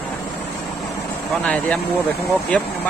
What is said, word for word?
Con này thì em mua về không có kiếp nhưng mà